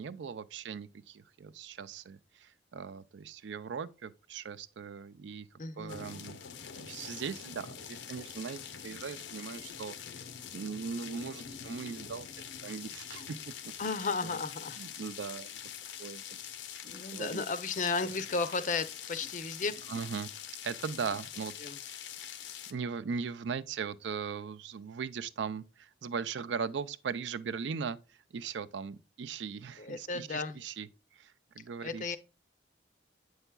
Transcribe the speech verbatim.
не было вообще никаких. Я вот сейчас, э, а, то есть в Европе путешествую, и как бы Мгм. м, здесь, да, здесь, конечно, знаете, приезжаешь, понимаешь, что м, ну, может, никому и не сдался этот английский. Да, вот такое вот. Ну да, ну, Вот. обычно английского хватает почти везде. Мгм. Это да. Ну вот Прям. не в не в знаете, вот, э, з выйдешь там с больших городов, с Парижа, Берлина, и все там ищи, ис Это ищи да. свищи, как Это говорится.